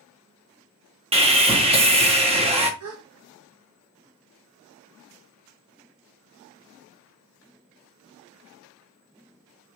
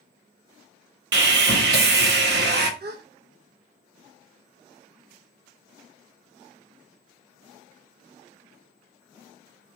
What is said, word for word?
(no speech)